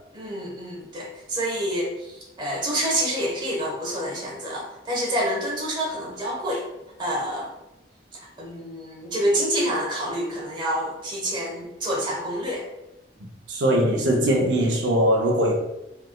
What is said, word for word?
嗯嗯，对，所以呃，租车其实也是一个不错的选择，但是在伦敦租车可能比较贵，呃，嗯，这个经济上的考虑可能要提前做一下攻略。所以你是建议说，如果有